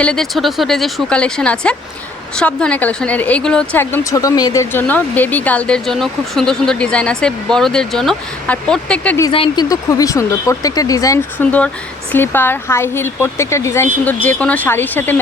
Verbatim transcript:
ছেলেদের ছোট ছোট যে শু কালেকশন আছে সব ধরনের কালেকশন, এর এইগুলো হচ্ছে একদম ছোট মেয়েদের জন্য, বেবি গার্লদের জন্য খুব সুন্দর সুন্দর ডিজাইন আছে, বড়দের জন্য। আর প্রত্যেকটা ডিজাইন কিন্তু খুবই সুন্দর, প্রত্যেকটা ডিজাইন সুন্দর, স্লিপার হাই হিল প্রত্যেকটা ডিজাইন সুন্দর, যে কোনো শাড়ির সাথে